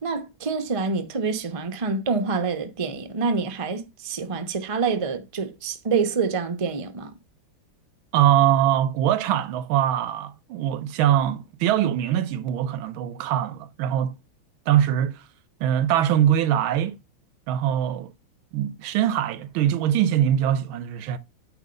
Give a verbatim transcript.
那听起来你特别喜欢看动画类的电影，那你还喜欢其他类的就类似这样的电影吗？啊、国产的话，我像比较有名的几部我可能都看了，然后当时，嗯，《大圣归来》，然后嗯深海也对，就我近些年比较喜欢的是深海。